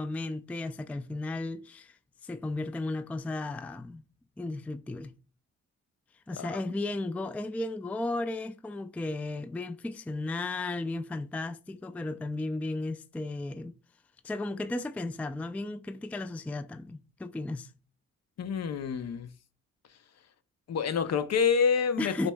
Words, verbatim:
mente hasta que al final se convierte en una cosa indescriptible. O sea, es Ah, bien, go- es bien gore, es como que bien ficcional, bien fantástico, pero también bien este, o sea, como que te hace pensar, ¿no? Bien crítica a la sociedad también. ¿Qué opinas? mm. Bueno, creo que mejor.